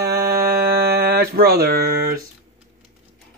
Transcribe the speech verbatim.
Smash Brothers.